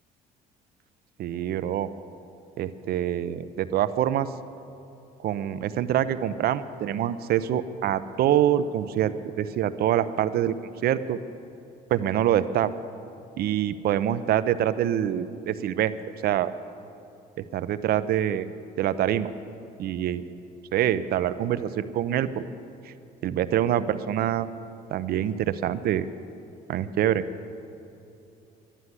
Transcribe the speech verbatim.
Sí, bro. Este, de todas formas, con esa entrada que compramos, tenemos acceso a todo el concierto, es decir, a todas las partes del concierto, pues menos lo de staff. Y podemos estar detrás del, de Silvestre, o sea, estar detrás de, de la tarima y, eh, no sé, entablar conversación con él, porque Silvestre es una persona también interesante, tan chévere.